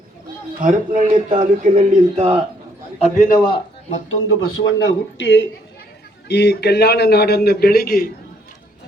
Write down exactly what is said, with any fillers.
ಹರಪನಹಳ್ಳಿ ತಾಲೂಕಿನಲ್ಲಿ ಇಂಥ ಅಭಿನವ ಮತ್ತೊಂದು ಬಸವಣ್ಣ ಹುಟ್ಟಿ ಈ ಕಲ್ಯಾಣ ನಾಡನ್ನು ಬೆಳಗಿ